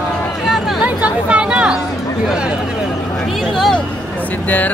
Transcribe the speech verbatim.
저기 사나. 비로. Sidder.